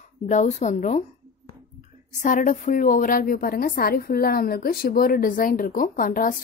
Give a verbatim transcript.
Blouse வந்துரும். சாரியோட full overall view பாருங்க. சாரி ஃபுல்லா நமக்கு ஷிபோரு டிசைன் இருக்கும். கான்ட்ராஸ்ட்